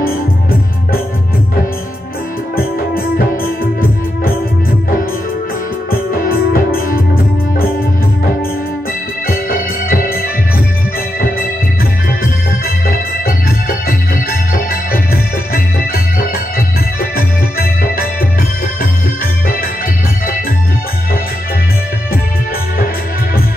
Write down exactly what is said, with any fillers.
(no speech)